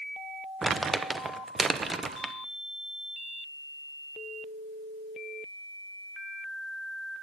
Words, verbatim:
(no speech)